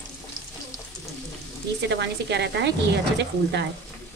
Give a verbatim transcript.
बीच से दबाने से क्या रहता है कि ये अच्छे से फूलता है।